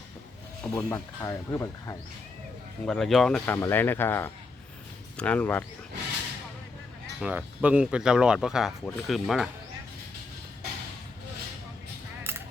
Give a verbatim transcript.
ตำบลบางไข่อำเภอบางไข่จังหวัดระยองนะครับมาแล้วนะคะงานวัดเบิ้งเป็นตลอดปะค่ะฝนคืมมั้งล่ะ